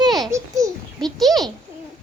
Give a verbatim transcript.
বিটি বিটি